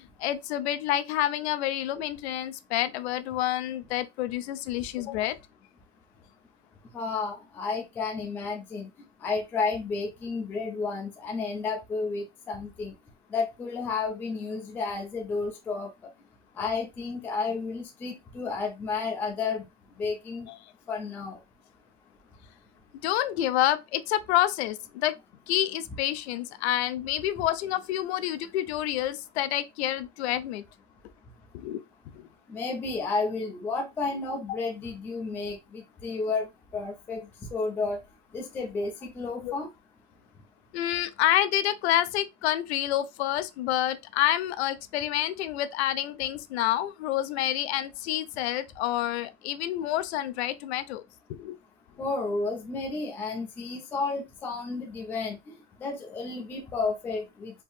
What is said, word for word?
It's a bit like having a very low maintenance pet, but one that produces delicious bread. Ha, I can imagine. I tried baking bread once and end up with something that could have been used as a doorstop. I think I will stick to admire other baking for now. Don't give up, it's a process. The key is patience and maybe watching a few more YouTube tutorials that I care to admit. Maybe I will. What kind of bread did you make with your perfect sourdough? Just a basic loaf? Mm, I did a classic country loaf first, but I'm uh, experimenting with adding things now rosemary and sea salt, or even more sun dried tomatoes. Oh, rosemary and sea salt sound divine. That will be perfect with